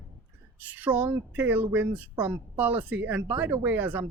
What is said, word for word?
strong tailwinds from policy. And by the way, as I'm